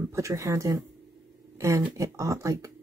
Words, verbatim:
put your hand in and it like